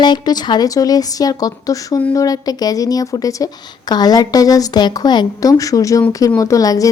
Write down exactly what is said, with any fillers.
একটু ছাদে চলে এসেছি আর কত সুন্দর একটা গ্যাজেনিয়া ফুটেছে, কালারটা জাস্ট দেখো, একদম সূর্যমুখীর মতো লাগছে।